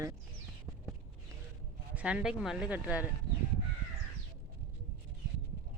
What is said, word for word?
சண்டைக்கு மல்லு கட்டுறாரு.